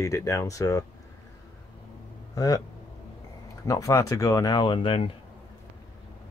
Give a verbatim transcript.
Lead it down, so uh, not far to go now, and then